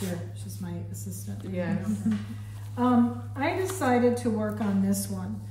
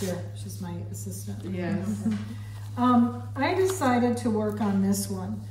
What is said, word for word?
Here, she's my assistant. Yes. Um, I decided to work on this one.